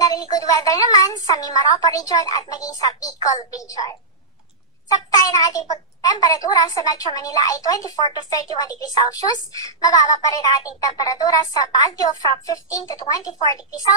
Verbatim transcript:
very good weather naman sa Mimaropa region at maging sa Bicol region. Saktayin ng ating temperatura sa Metro Manila ay twenty-four to thirty-one degrees Celsius. Mababa pa rin ang ating temperatura sa Baguio from fifteen to twenty-four degrees Celsius.